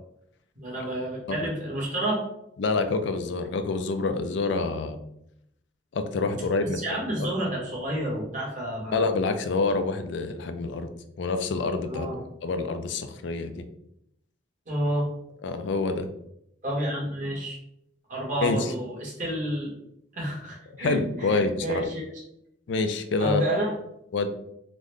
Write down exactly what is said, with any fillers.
ما انا بتكلم في المشتري. لا لا، كوكب الزهرة، كوكب الزهرة الزهرة أكتر واحد قريب بس من. يا عم الزهرة كان صغير وبتاع لا لا، فما. بالعكس، ده هو أقرب واحد لحجم الأرض، ونفس الأرض بتاعت اه. تعتبر الأرض الصخرية دي. اه. اه، هو ده. طب يا عم ماشي. أربعة ماشي. برضو استيل. حلو، كويس بصراحة. ماشي. ماشي كده. أبدأ أنا. ود